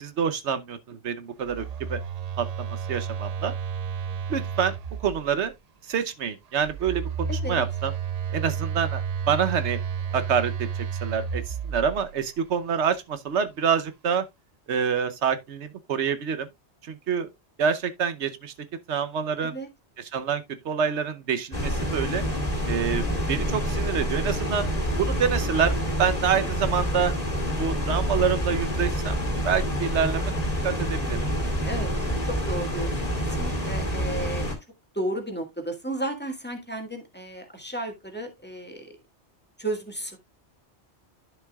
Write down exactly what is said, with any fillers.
Siz de hoşlanmıyorsunuz benim bu kadar öfke patlaması yaşamamdan. Lütfen bu konuları seçmeyin. Yani, böyle bir konuşma Evet. yapsam en azından bana, hani, hakaret edecekseler etsinler ama eski konuları açmasalar birazcık daha, eee, sakinliğimi koruyabilirim. Çünkü gerçekten geçmişteki travmaların, Evet. yaşanılan kötü olayların deşilmesi, böyle, eee, beni çok sinir ediyor. En azından bunu deneseler ben de aynı zamanda bu travmalarımla yüzleşsem belki bir ilerleme kat edebilirim. Evet, çok doğru diyorsun. Kesinlikle, eee, çok doğru bir noktadasın. Zaten sen kendin, eee, aşağı yukarı, eee, çözmüşsün.